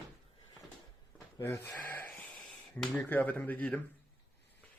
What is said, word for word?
Evet. Milli kıyafetimi de giydim.